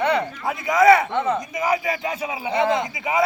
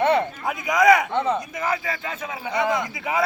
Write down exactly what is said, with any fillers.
அதுக்காக இந்த காலத்துல பேச வரல. இந்த கால